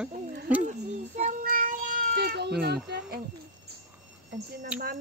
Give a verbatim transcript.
嗯。嗯。